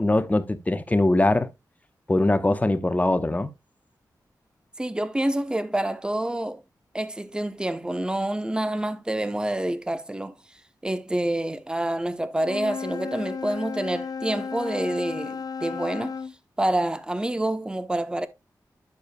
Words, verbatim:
no, no te tenés que nublar por una cosa ni por la otra, ¿no? Sí, yo pienso que para todo existe un tiempo, no nada más debemos de dedicárselo este, a nuestra pareja, sino que también podemos tener tiempo de, de, de buena para amigos como para pareja.